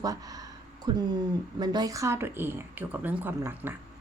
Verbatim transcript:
ว่าคุณมันด้อยค่าตัวเองเกี่ยวกับเรื่องความรักนะ